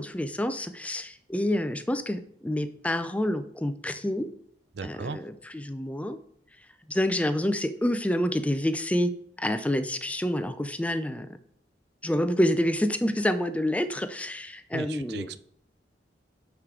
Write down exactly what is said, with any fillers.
tous les sens et heu, je pense que mes parents l'ont compris, D'accord. heu, plus ou moins. Bien que j'ai l'impression que c'est eux finalement qui étaient vexés à la fin de la discussion, alors qu'au final, heu, je vois pas pourquoi ils étaient vexés, c'était plus à moi de l'être. Oui, tu Hem t'es ex